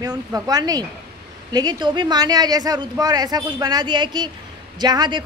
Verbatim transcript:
मैं उन भगवान नहीं हूँ, लेकिन तो भी माँ ने आज ऐसा रुतबा और ऐसा कुछ बना दिया है कि जहाँ देखो